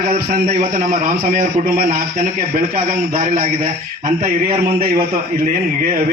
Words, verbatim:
ಮಾರ್ಗದರ್ಶನದಿಂದ ಇವತ್ತು ನಮ್ಮ ರಾಮಸ್ವಾಮಿ ಅವ್ರ ಕುಟುಂಬ ನಾಲ್ಕು ಜನಕ್ಕೆ ಬೆಳಕಾಗಂಗೆ ದಾರಿಲಾಗಿದೆ ಅಂತ ಹಿರಿಯರ ಮುಂದೆ ಇವತ್ತು ಇಲ್ಲಿ ಏನು